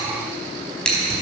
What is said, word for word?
(no speech)